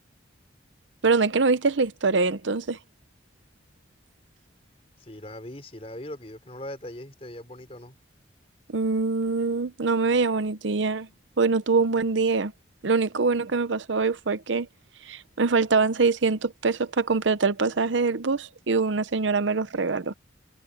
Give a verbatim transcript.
Pero no es que no viste la historia entonces. Sí la vi, sí la vi, lo que yo es que no la detallé si te veía bonito o no. Mm, no me veía bonitilla. Hoy no tuve un buen día. Lo único bueno que me pasó hoy fue que me faltaban seiscientos pesos para completar el pasaje del bus y una señora me los regaló.